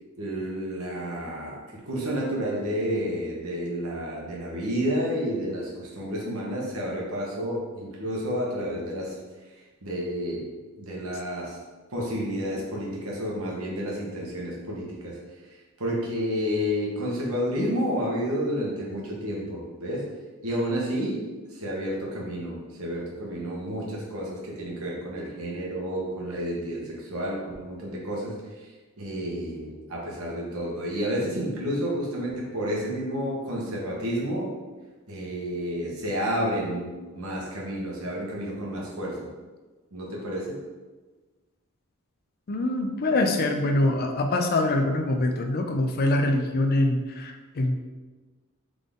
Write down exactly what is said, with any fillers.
la- el curso natural de, de la, de la vida y de las costumbres humanas se abre paso incluso a través de las, de, de las posibilidades políticas o más bien de las intenciones políticas. Porque conservadurismo ha habido durante mucho tiempo, ¿ves? Y aún así se ha abierto camino, se ha abierto camino muchas cosas que tienen que ver con el género, con la identidad sexual, con un montón de cosas eh, a pesar de todo. Y a veces incluso justamente por ese mismo conservatismo eh, se abren más caminos, se abren camino con más fuerza. ¿No te parece? Mm, puede ser, bueno, ha, ha pasado en algunos momentos, ¿no? Como fue la religión en, en